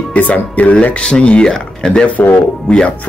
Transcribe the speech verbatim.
is an election year, and therefore we are